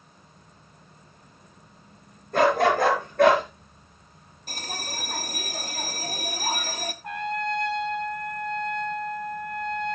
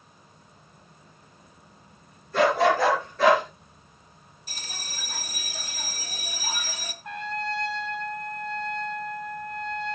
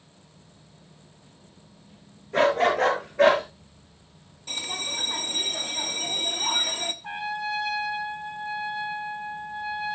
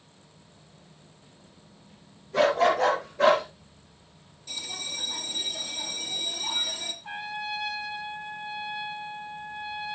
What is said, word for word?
(no speech)